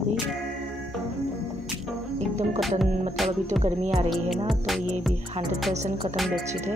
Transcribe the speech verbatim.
थी। एकदम कॉटन, मतलब अभी तो गर्मी आ रही है ना, तो ये भी हंड्रेड परसेंट कॉटन बेडशीट है।